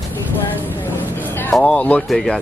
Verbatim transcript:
Oh, look, they got